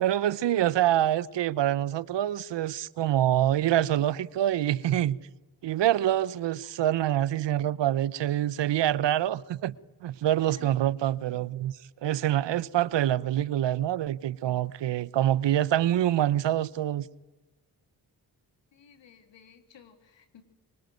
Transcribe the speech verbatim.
Pero pues sí, o sea, es que para nosotros es como ir al zoológico y, y verlos, pues andan así sin ropa. De hecho, sería raro verlos con ropa, pero pues es, en la- es parte de la película, ¿no? De que como que, como que ya están muy humanizados todos. Sí, de, de hecho.